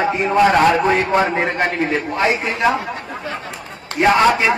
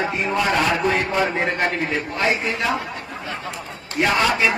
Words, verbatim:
तीन बार हार को एक बार मेरे का नहीं मिले को आई कहेगा या आप